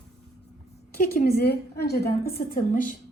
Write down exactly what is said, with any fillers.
Kekimizi önceden ısıtılmış